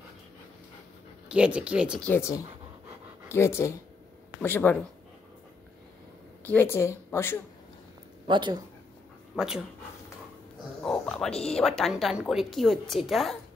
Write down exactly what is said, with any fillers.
কি হয়েছে কি হয়েছে কি হয়েছে কি হয়েছে বসে পড়ো কি হয়েছে বসো বসো বসো ও বাবারি এবার টান টান করে কি হচ্ছে এটা